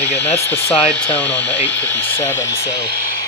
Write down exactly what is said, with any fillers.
Again, that's the side tone on the eight fifty-seven, so